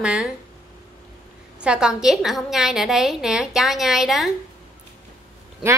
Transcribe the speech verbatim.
mà. Sao còn chiếc nữa không nhai nữa đây nè, cho nhai đó. Nhai